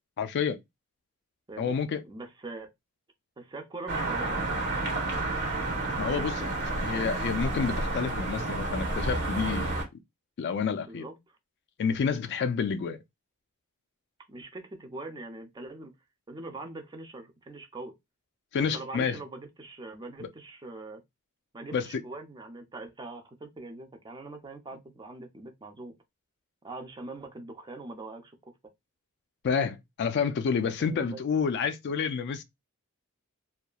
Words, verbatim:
حرفيا. هو فاهم؟ ممكن. بس بس هي الكورة مش مدرسة. ما هو بص، هي هي ممكن بتختلف من الناس للناس. انا اكتشفت دي في الاونه الاخيره، بالظبط. ان في ناس بتحب الاجوان. مش فكرة اجوان، يعني انت لازم لازم يبقى عندك فينشر فينش قوي. انت لو فينش معلش ماشي. لو ما جبتش ما ب- جبتش ما بس جبتش جوان، يعني انت انت خسرت جايزتك. يعني انا مثلا ينفع انت تبقى عندي في البيت معزوم، اقعد اشممك الدخان وما ادوقكش الكفته. فاهم، انا فاهم انت بتقول ايه، بس انت فاهم ازاي؟ بتقول عايز تقول ان ميسي